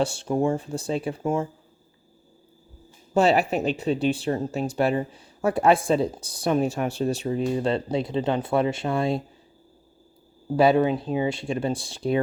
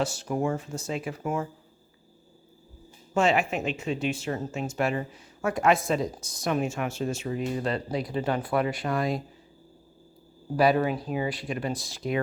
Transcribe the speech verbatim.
score for the sake of gore. But I think they could do certain things better. Like I said it so many times through this review, that they could have done Fluttershy better in here. She could have been scary.